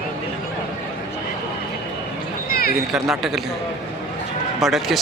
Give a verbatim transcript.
लेकिन कर्नाटक बढ़त के